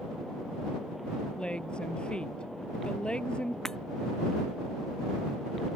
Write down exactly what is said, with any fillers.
legs and feet. The legs and